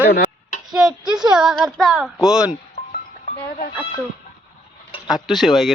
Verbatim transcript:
शेठची सेवा करता कोण? आतू आतू सेवा